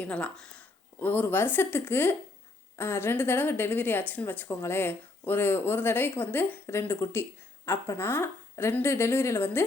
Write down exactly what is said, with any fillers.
பண்ணலாம். ஒரு வருஷத்துக்கு ரெண்டு தடவை டெலிவரி ஆச்சுன்னு வச்சுக்கோங்களேன். ஒரு ஒரு தடவைக்கு வந்து ரெண்டு குட்டி, அப்போனா ரெண்டு டெலிவரியில் வந்து